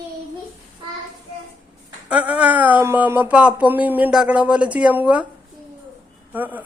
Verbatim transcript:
ആ ആ അമ്മ അമ്മ പാപ്പം മീമി ഉണ്ടാക്കണ പോലെ ചെയ്യാൻ പോവാ.